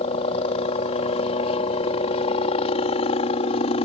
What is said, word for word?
(no speech)